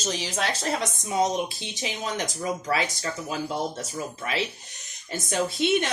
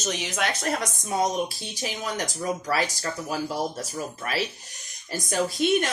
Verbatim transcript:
use. I actually have a small little keychain one that's real bright. It's got the one bulb that's real bright. And so he knows